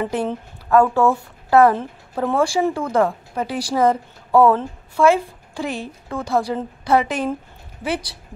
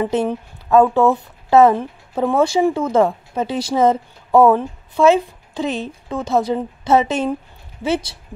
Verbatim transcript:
granting out of turn promotion to the petitioner on five three two thousand thirteen, which